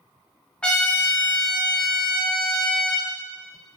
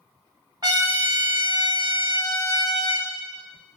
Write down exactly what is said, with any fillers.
(no speech)